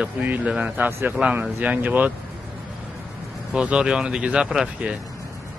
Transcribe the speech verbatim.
Quyillarni tavsiya qilamiz. Yangiobod bozor yonidagi zapravka.